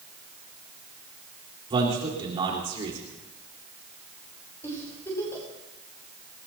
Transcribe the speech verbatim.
Wunsch looked and nodded seriously.